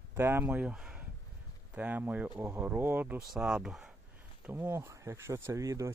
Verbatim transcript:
темою, темою огороду, саду. Тому, якщо це відео